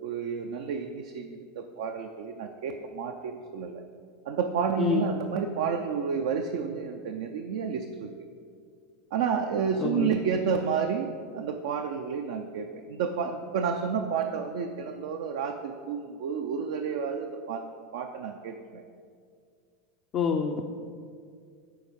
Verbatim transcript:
ஒரு நல்ல இன்னிசை மிகுந்த பாடல்களை நான் கேட்க மாட்டேன்னு சொல்லல. அந்த பாடல்கள் ம். அந்த மாரி பாடல்களுடைய வரிசை வந்து என்ட்ட நெறைய லிஸ்ட் இருக்கு. ஆனா அ ஓஹோ! சூழ்நிலைக்கு ஏத்த மாரி அந்த பாடல்களை நான் கேட்பேன். இந்த பா இப்ப நான் சொன்ன பாட்ட வந்து தினந்தோறும் ராத்திரி தூங்கும்போது ஒரு தடவையாவது இந்த பாட் பாட்ட நான் கேட்டுருவேன். ஓ!